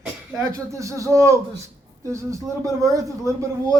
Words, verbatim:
That's what this is all. This, this is a little bit of earth, a little bit of water.